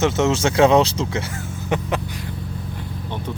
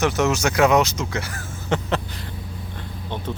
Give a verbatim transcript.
to już zakrawał sztukę. On tutaj